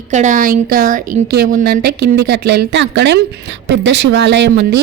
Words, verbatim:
ఇక్కడ ఇంకా ఇంకేముందంటే కిందికి అట్లా వెళ్తే అక్కడే పెద్ద శివాలయం ఉంది.